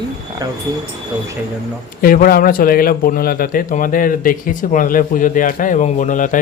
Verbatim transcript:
তো সেই জন্য এরপর আমরা চলে গেলাম বনলতাতে। তোমাদের দেখিয়েছি বনলতায় পুজো দেওয়াটা এবং বনলতায়